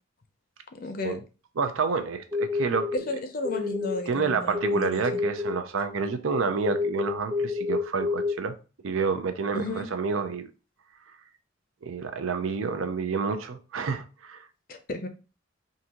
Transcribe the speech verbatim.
Como que Bueno, no, está bueno. Es, es que lo eso eso es lo más lindo de que tiene también la de la cuarentena, particularidad que sí. es en Los Ángeles. Yo tengo una amiga que vive en Los Ángeles y que fue al Coachella y veo, me tiene mejores Ujú. amigos y, y la, la envidio, la envidié mucho.